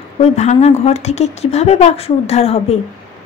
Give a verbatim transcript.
ওই ভাঙা ঘর থেকে কিভাবে বাক্স উদ্ধার হবে?